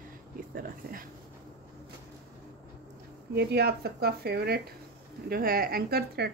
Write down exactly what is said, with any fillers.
इस तरह से। ये जी आप सबका फेवरेट जो है एंकर थ्रेड